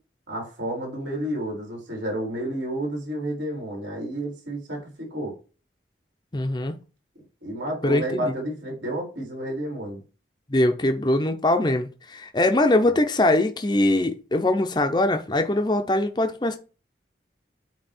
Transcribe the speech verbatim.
a forma do Meliodas, ou seja, era o Meliodas e o Rei Demônio. Aí ele se sacrificou Uhum. e matou, Peraí, né? E entendi. bateu de frente, deu uma pisa no Rei Demônio. Deu, quebrou no pau mesmo. É, mano, eu vou ter que sair que eu vou almoçar agora. Aí quando eu voltar, a gente pode começar.